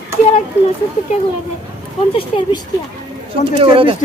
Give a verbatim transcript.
কি রাখতে না সত্তর টাকা করে পঞ্চাশ টাকা বিশ টাকা পঞ্চাশ টাকা